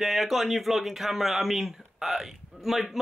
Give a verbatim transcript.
Yeah, I got a new vlogging camera. I mean, uh, my, my